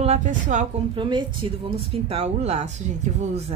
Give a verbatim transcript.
Olá pessoal, como prometido, vamos pintar o laço, gente. Eu vou usar